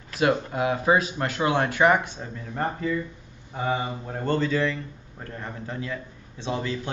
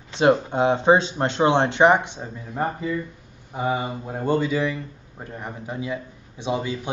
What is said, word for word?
So uh, first, my shoreline tracks. I've made a map here. Um, what I will be doing, which I haven't done yet, is I'll be